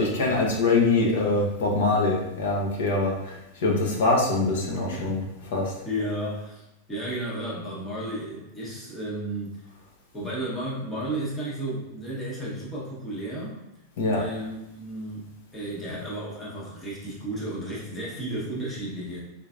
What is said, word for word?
Ich kenne als Reggae äh, Bob Marley, ja okay, aber ich glaube, das war es so ein bisschen auch schon fast. Ja, ja genau, Bob Marley ist, ähm, wobei Bob Marley ist gar nicht so, der ist halt super populär. Ja. Ähm, äh, der hat aber auch einfach richtig gute und recht sehr viele unterschiedliche